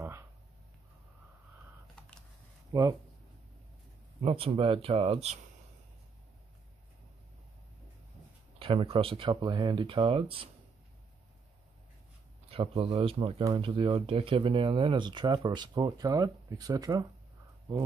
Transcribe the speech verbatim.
Well, not some bad cards. Came across a couple of handy cards. A couple of those might go into the odd deck every now and then as a trap or a support card, et cetera.